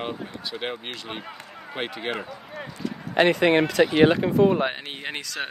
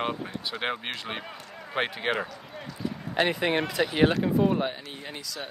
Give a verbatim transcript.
developing, so they'll usually play together. Anything in particular you're looking for, like any any certain